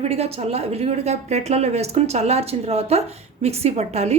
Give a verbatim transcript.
విడిగా చల్ల విడివిడిగా ప్లేట్లలో వేసుకుని చల్లార్చిన తర్వాత మిక్సీ పట్టాలి.